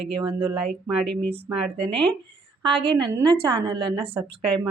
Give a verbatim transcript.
ಹಾಗೆ ಒಂದು ಲೈಕ್ ಮಾಡಿ ಮಿಸ್ ಮಾಡ್ದೇನೆ ಹಾಗೆ ನನ್ನ ಚಾನಲನ್ನು ಸಬ್ಸ್ಕ್ರೈಬ್